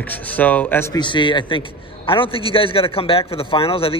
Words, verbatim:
So S B C, I think, I don't think you guys got to come back for the finals. I think